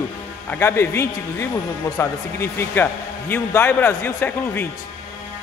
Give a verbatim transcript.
H B vinte, inclusive, moçada, significa Hyundai Brasil século vinte.